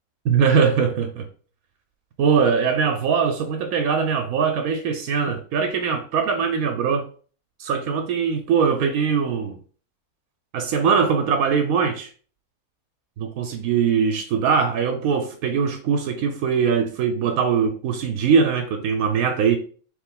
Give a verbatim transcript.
Pô, é a minha avó, eu sou muito apegado à minha avó, eu acabei esquecendo. Pior é que a minha própria mãe me lembrou. Só que ontem, pô, eu peguei um. A semana, como eu trabalhei um monte, não consegui estudar. Aí eu, pô, peguei uns cursos aqui, fui, foi botar o curso em dia, né? Que eu tenho uma meta aí.